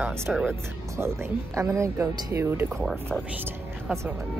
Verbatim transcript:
I'll start with clothing. I'm gonna go to decor first. That's what I'm gonna do.